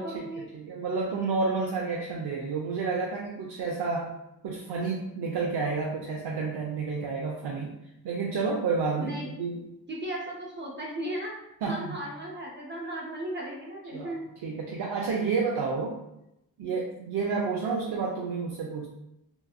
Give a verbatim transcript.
ठीक है, ठीक है, मतलब तुम नॉर्मल सा रिएक्शन दे रही हो, मुझे लगा था कि कुछ ऐसा, कुछ फनी निकल के आएगा, कुछ ऐसा कंटेंट निकल के आएगा फनी। लेकिन चलो कोई बात नहीं, नहीं, क्योंकि क्योंकि ऐसा कुछ होता ही नहीं है ना। हम नॉर्मल रहते तो हम नॉर्मल ही करेंगे ना फिर। चलो ठीक है, ठीक है, अच्छा ये बताओ, ये ये मैं पूछ रहा हूँ, उसके बाद तुम भी मुझसे पूछ।